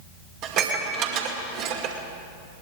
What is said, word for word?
(no speech)